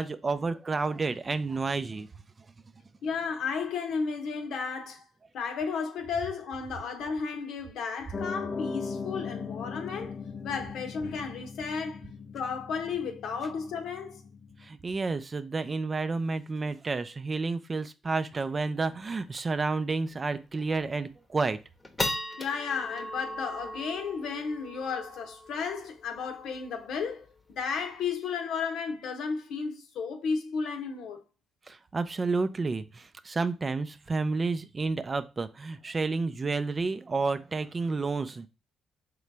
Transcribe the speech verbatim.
was overcrowded and noisy. Yeah, I can imagine that. Private hospitals, on the other hand, give that calm, peaceful environment where patient can reset properly without disturbance. Yes, the environment matters. Healing feels faster when the surroundings are clear and quiet. Yeah, yeah, and but the, again, when you are so stressed about paying the bill, that peaceful environment doesn't feel so peaceful anymore. Absolutely. Sometimes families end up selling jewelry or taking loans